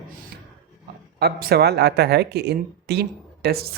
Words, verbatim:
अब सवाल आता है कि इन तीन टेस्ट्स